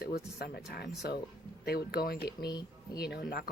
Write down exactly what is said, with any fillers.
it was the summertime, so they would go and get me, you know, knock